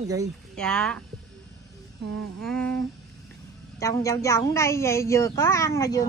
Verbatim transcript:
gì? Dạ. Ừ, ừ. Trồng vòng vòng đây vậy vừa có ăn mà vừa